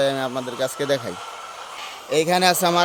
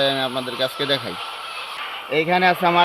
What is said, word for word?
আমি আপনাদের কাছে দেখাই। এইখানে আছে আমার